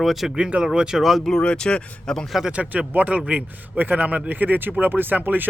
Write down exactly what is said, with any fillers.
রয়েছে, green colour রয়েছে, royal blue রয়েছে এবং সাথে থাকছে বটল গ্রিন। ওইখানে আমরা রেখে দিয়েছি পুরোপুরি স্যাম্পল হিসেবে।